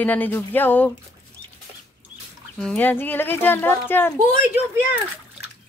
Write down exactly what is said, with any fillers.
Ini Juvia oh. Ya sih lagi jangan jangan. Woi Juvia.